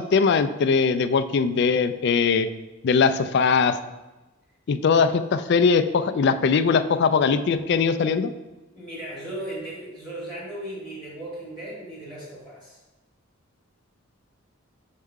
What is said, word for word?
el tema entre The Walking Dead, eh, The Last of Us y todas estas series post- y las películas post-apocalípticas que han ido saliendo? Mira, yo, en The- yo ya no vi ni The Walking Dead ni The Last of Us.